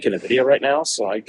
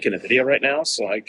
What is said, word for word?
in a video right now, so I